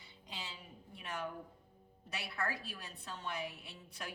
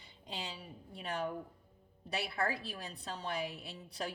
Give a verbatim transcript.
and, you know, they hurt you in some way, and so